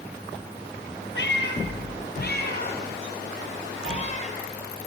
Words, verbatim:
(no speech)